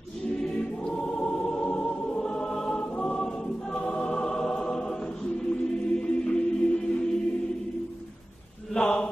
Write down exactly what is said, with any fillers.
老